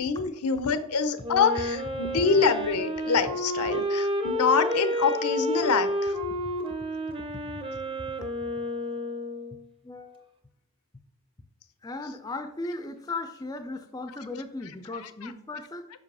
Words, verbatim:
being human is a deliberate lifestyle, not an occasional act. And I feel it's our shared responsibility because each person